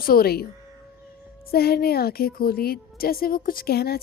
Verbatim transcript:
सो रही हो। सहर ने आंखें खोली जैसे वो कुछ कहना